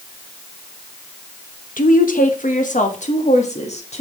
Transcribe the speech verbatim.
Do you take for yourself two horses,